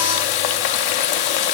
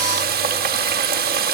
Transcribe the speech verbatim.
(no speech)